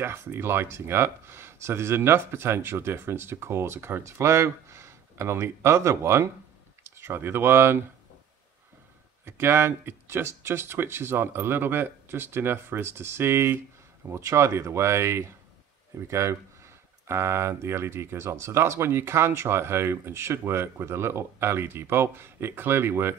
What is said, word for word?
definitely lighting up. So there's enough potential difference to cause a current to flow. And on the other one, let's try the other one. Again, it just, just switches on a little bit, just enough for us to see. And we'll try the other way. Here we go. And the L E D goes on. So that's one you can try at home and should work with a little L E D bulb. It clearly works